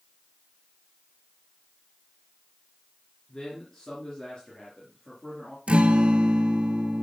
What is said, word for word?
Then some disaster happened. For further on.